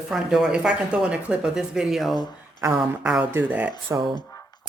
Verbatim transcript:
front door. If I can throw in a clip of this video, um, I'll do that. So